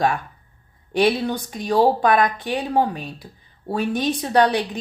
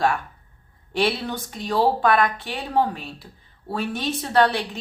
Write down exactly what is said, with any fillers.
Ele nos criou para aquele momento, o início da alegria